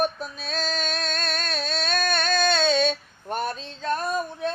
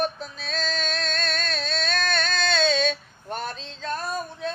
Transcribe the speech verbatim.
તને વારી જાઉં રે